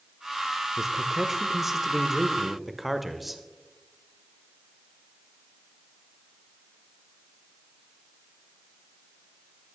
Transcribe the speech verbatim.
His coquetry consisted in drinking with the carters.